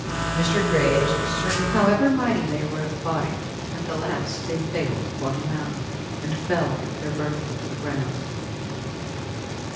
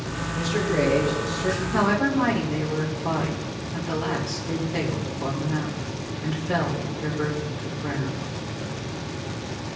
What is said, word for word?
Mister Graves was certain, however mighty they were in fight, at the last impaled upon the mountain, and fell with their burden to the ground.